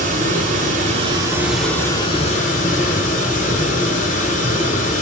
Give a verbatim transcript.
(no speech)